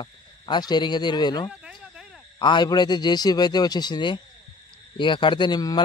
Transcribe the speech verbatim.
ఆ స్టీరింగ్ అయితే ఇరవై వేలు. ఇప్పుడైతే జేసీబీ అయితే వచ్చేసింది. ఇక కడితే నిమ్మ